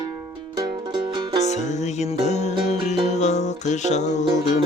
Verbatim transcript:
Сайын көріп алқыш алдым,